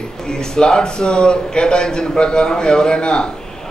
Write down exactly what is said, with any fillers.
ఈ స్లాట్స్ కేటాయించిన ప్రకారం ఎవరైనా